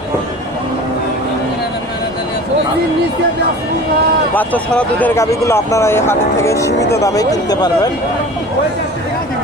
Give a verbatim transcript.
বাচ্চা ছাড়া দুধের গাভীগুলো আপনারা এই হাট থেকে সীমিত দামে কিনতে পারবেন।